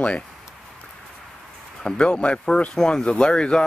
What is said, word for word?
I built my first ones at Larry's